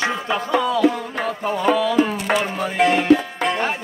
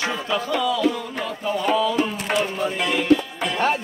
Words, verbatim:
Çufta xon, tavon bormani